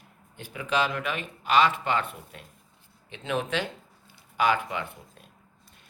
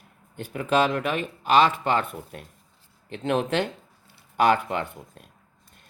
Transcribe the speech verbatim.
इस प्रकार बेटा आठ पार्ट्स होते हैं। कितने होते हैं? आठ पार्ट्स होते हैं।